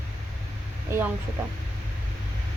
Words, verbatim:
এই অংশটা।